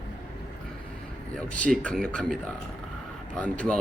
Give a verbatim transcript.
역시 강력합니다. 반투막